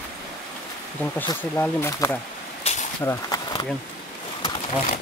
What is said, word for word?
Diyan pa siya sa ilalim, ah. Tara. Tara. Yan. Ah.